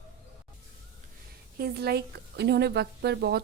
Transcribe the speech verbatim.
he is like इन्होंने वक्त पर बहुत